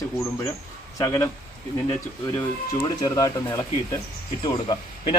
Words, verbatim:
കൂടുമ്പോൾ ശകലം ഇതിൻ്റെ ഒരു ചൂട് ചെറുതായിട്ടൊന്ന് ഇളക്കിയിട്ട് ഇട്ട് കൊടുക്കുക. പിന്നെ